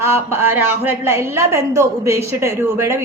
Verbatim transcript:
ആ രാഹുലായിട്ടുള്ള എല്ലാ ബന്ധവും ഉപേക്ഷിച്ചിട്ട് രൂപയുടെ